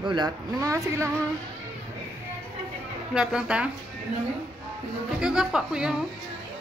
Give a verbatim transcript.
Ulat? Mga sige lang. Ulat lang ta. Kagapa ko yan.